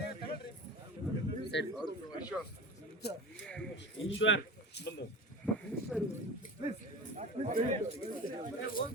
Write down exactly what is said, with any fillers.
Eshwar